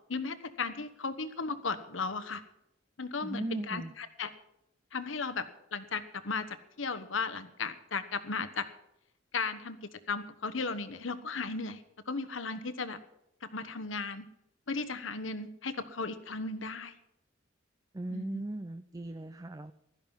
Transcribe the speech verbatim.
หรือแม้แต่การที่เขาวิ่งเข้ามากอดเราอะค่ะ มันก็อืเหมือนเป็นการม ชาร์จแบต ทำให้เราแบบหลังจากกลับมาจากเที่ยว หรือว่าหลังกาก จากกลับมาจากการทำกิจกรรมของเขาที่เราเหนื่อย ๆ เราก็หายเหนื่อย เราก็มีพลังที่จะแบบกลับมาทำงาน เพื่อที่จะหาเงินให้กับเขาอีกครั้งหนึ่งได้ อือืม ม ดีเลยค่ะ